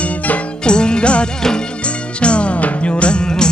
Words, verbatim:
പൂങ്കാറ്റും ചാഞ്ഞുറങ്ങും